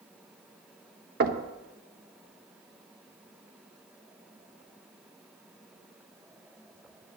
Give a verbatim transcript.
(no speech)